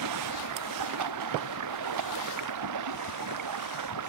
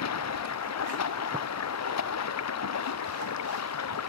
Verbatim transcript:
(no speech)